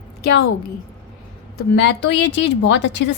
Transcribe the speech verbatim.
क्या होगी। तो मैं तो ये चीज़ बहुत अच्छे से